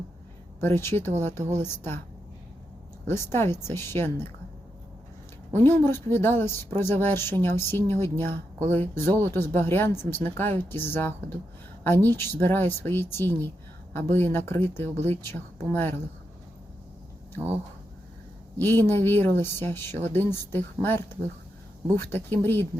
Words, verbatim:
перечитувала того листа. Листа від священника. У ньому розповідалось про завершення осіннього дня, коли золото з багрянцем зникають із заходу, а ніч збирає свої тіні, аби накрити обличчях померлих. Ох, їй не вірилося, що один з тих мертвих був таким рідним.